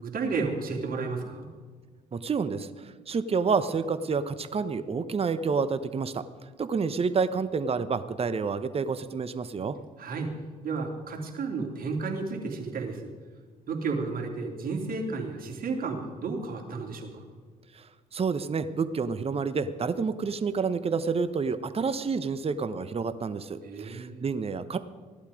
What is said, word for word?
具体例を教えてもらえますか？もちろんです。宗教は生活や価値観に大きな影響を与えてきました。特に知りたい観点があれば具体例を挙げてご説明しますよ。はい。では、価値観の転換について知りたいです。仏教が生まれて人生観や死生観はどう変わったのでしょうか？そうですね。仏教の広まりで誰でも苦しみから抜け出せるという新しい人生観が広がったんです。へえ。輪廻や